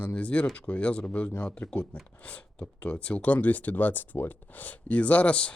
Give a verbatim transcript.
не зірочкою, я зробив з нього трикутник. Тобто цілком двісті двадцять вольт. І зараз